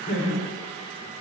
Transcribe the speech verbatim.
(no speech)